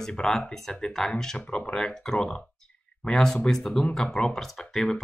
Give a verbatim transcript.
розібратися детальніше про проект Кроно. Моя особиста думка про перспективи